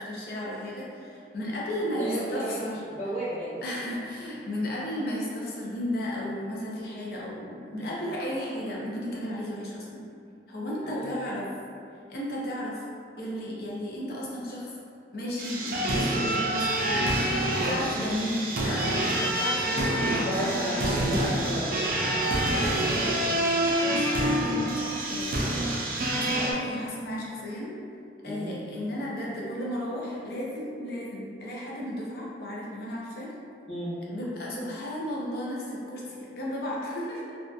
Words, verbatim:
في الشارع وهيك، من قبل ما ايوه يستفسر بواق يعني. من قبل ما يستفسر مين ده أو مثلًا في حاجة أو من قبل أي حاجة ممكن نتكلم عادي وعيش أصلًا، هو أنت امم. تعرف أنت تعرف يلّي يلّي أنت أصلًا شخص ماشي بنفس النسق، تعرف ده مين، ده قرايبك، تعرف ده صحابك، تعرف ده صحابك أصلًا، أنا الصراحة دي مش عارفة ليه، عايزة أقول لك اللي حصل معايا شخصيًا، آآ اهم. إن أنا بجد كل ما أروّح لازم، لازم ألاقي حد من الدفعة وعارفني وأنا عارفاه، إمم. بيبقى سبحان الله نفس الكرسي جنب بعض.